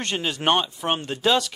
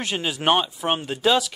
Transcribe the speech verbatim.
Is not from the dust